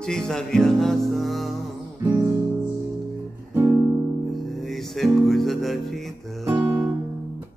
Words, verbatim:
tive a minha razão. Isso é coisa da vida.